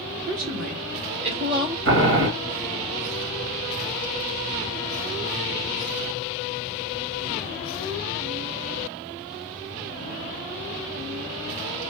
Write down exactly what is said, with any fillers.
Certainly. Hello?